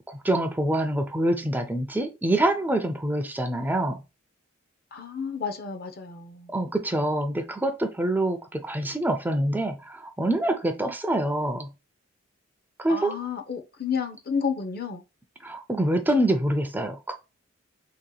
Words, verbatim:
국정을 보고하는 걸 보여준다든지 일하는 걸 좀 보여주잖아요. 아 맞아요, 맞아요. 어 그쵸. 근데 그것도 별로 그렇게 관심이 없었는데 어느 날 그게 떴어요. 그래서 아 어 그냥 뜬 거군요. 어 그 왜 떴는지 모르겠어요. 그